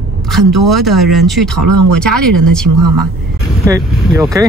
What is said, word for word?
很多的人去讨论我家里人的情况嘛。Hey, you okay?